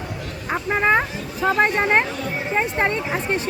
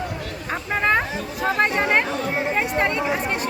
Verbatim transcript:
আপনারা সবাই জানেন তেইশ তারিখ আজকে